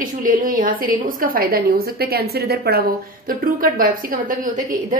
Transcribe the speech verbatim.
Tissue ले लूं, यहाँ से ले लूं, उसका फायदा नहीं हो सकता, कैंसर इधर पड़ा हो। तो ट्रू कट बायोप्सी का मतलब ये होता है कि इधर